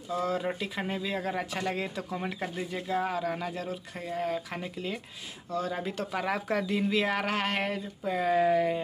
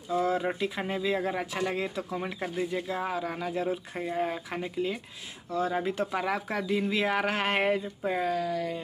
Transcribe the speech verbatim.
और रोटी खाने भी अगर अच्छा लगे तो कमेंट कर दीजिएगा और आना ज़रूर खाने के लिए। और अभी तो पर्व का दिन भी आ रहा है,